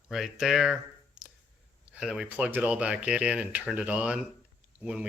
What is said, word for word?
right there. And then we plugged it all back in and turned it on. When we